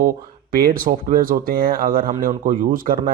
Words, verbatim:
paid softwares होते हैं, अगर हमने उनको यूज़ करना